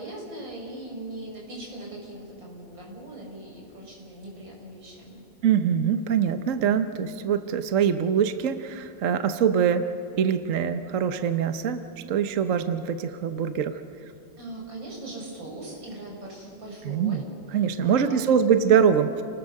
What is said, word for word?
полезное и не напичкано какими-то там гормонами и прочими неприятными вещами. Мгм. Понятно, да. То есть вот свои булочки, э, особое элитное хорошее мясо. Что еще важно в этих, э, бургерах? А, конечно же, соус играет баршу большую роль. М, конечно. Может ли А соус быть здоровым?